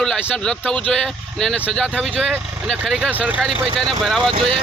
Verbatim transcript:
Licence રદ થવું જોઈએ અને એને સજા થવી જોઈએ અને ખરેખર સરકારી પૈસાને ભરાવવા જોઈએ।